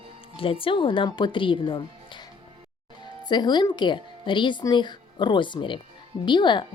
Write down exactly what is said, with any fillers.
Для цього нам потрібно цеглинки різних розмірів. Біла